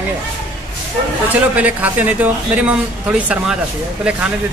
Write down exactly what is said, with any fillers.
तो चलो पहले खाते, नहीं तो मेरी मम थोड़ी शर्मा जाती है, पहले खाने देते।